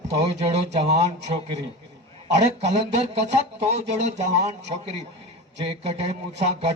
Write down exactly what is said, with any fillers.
तो जड़ो जवान छोकरी, अरे कलंदर कसा तो जड़ो जवान छोकरी जे कटे मूसा